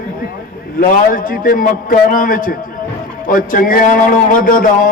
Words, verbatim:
ਲਾਲਚੀ ਤੇ ਮਕਾਰਾਂ ਵਿੱਚ ਉਹ ਚੰਗਿਆਂ ਨਾਲੋਂ ਵੱਧ ਅਦਾਵਾਂ